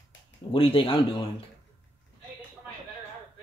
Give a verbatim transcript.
What do you think I'm doing?